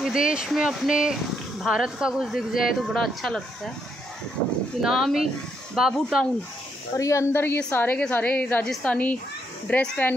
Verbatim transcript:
विदेश में अपने भारत का कुछ दिख जाए तो बड़ा अच्छा लगता है। नाम ही बाबू टाउन, और ये अंदर ये सारे के सारे राजस्थानी ड्रेस पहन